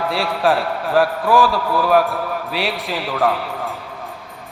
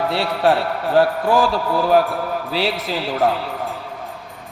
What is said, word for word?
देखकर वह क्रोध पूर्वक वेग से दौड़ा।